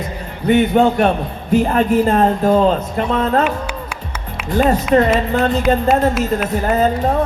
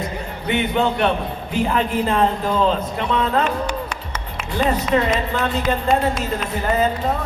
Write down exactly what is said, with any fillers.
Please welcome the Aguinaldos. Come on up. Lester and Mami Ganda, nandito na sila. Hello.